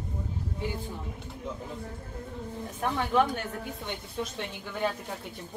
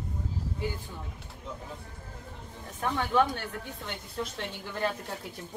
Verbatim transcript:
перед сном. Самое главное, записывайте все, что они говорят и как этим